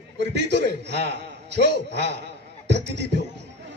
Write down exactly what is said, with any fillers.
पर पीतो रे हाँ छो हाँ थकजी पियो